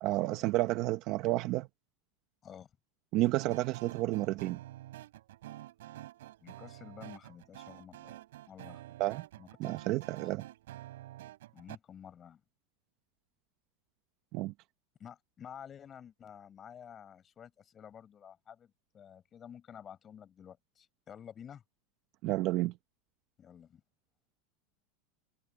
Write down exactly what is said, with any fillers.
اه استون فيلا اعتقد خدتها مره واحده، اه ونيوكاسل اعتقد خدتها برضه مرتين. نيوكاسل بقى ما خدتهاش ولا مرة مرة اه ما خدتها يا جدع. ممكن مرة. ممكن. ما, ما علينا. أنا معايا شوية أسئلة برضو لو حابب كده ممكن أبعتهم لك دلوقتي. يلا بينا. يلا بينا. يلا بينا.